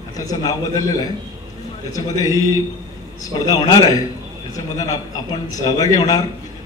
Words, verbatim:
त्याचं नाव बदललेलं आहे. त्याच्यामध्ये ही स्पर्धा होणार आहे. त्याच्यामध्ये आपण सहभागी होणार.